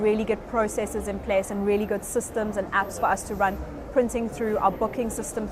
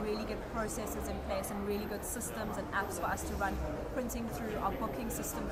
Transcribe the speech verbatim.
really good processes in place and really good systems and apps for us to run printing through our booking system